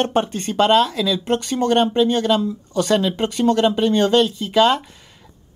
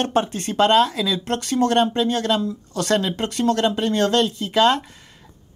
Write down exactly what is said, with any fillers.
participará en el próximo Gran Premio, Gran, o sea, en el próximo Gran Premio de Bélgica,